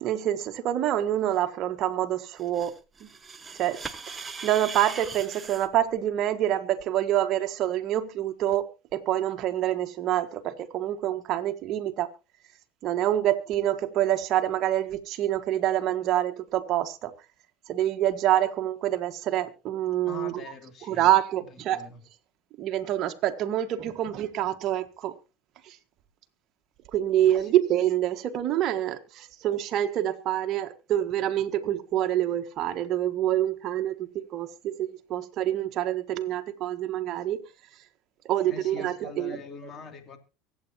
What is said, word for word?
Nel senso, secondo me ognuno la affronta a modo suo. Cioè, da una parte penso che una parte di me direbbe che voglio avere solo il mio Pluto e poi non prendere nessun altro, perché comunque un cane ti limita. Non è un gattino che puoi lasciare magari al vicino che gli dà da mangiare tutto a posto. Se devi viaggiare comunque deve essere mm, Ah, vero, sì, curato, è cioè vero. diventa un aspetto molto più complicato, ecco. Quindi dipende, secondo me sono scelte da fare dove veramente col cuore le vuoi fare, dove vuoi un cane a tutti i costi, sei disposto a rinunciare a determinate cose magari, o Eh sì, a determinati scaldare tempi. il mare, qua-